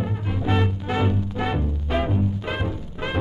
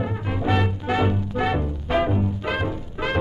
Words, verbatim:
(no speech)